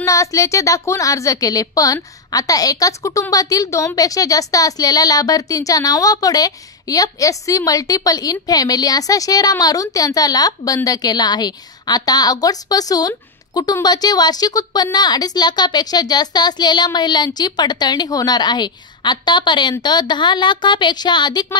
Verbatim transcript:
असल्याचे दाखवून अर्ज केले, पण आता एकाच कुटुंबातील दोन पेक्षा जास्त असलेल्या लाभार्थींच्या नावापुढे F S C multiple in family असा शेरा मारून त्यांचा लाभ बंद केला आहे। आता ऑगस्ट पासून कुटुंबाचे वार्षिक उत्पन्न अडीच लाखापेक्षा जास्त असलेल्या महिलांची पडताळणी होणार आहे। आतापर्यंत दहा लाखापेक्षा अधिक